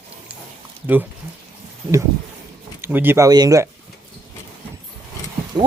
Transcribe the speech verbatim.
ดูดูกูหยิบเอาเองด้วย